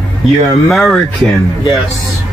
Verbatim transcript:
You're American. Yes.